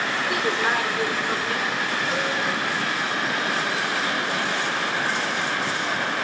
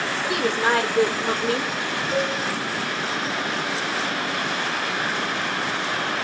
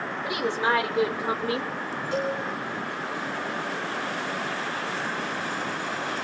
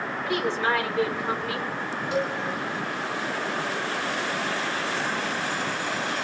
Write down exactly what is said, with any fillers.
He was not in good company.